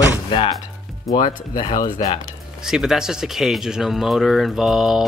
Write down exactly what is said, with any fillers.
What is that? What the hell is that? See, but that's just a cage. There's no motor involved.